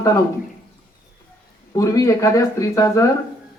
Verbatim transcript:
नव्हती. पूर्वी एखाद्या स्त्रीचा जर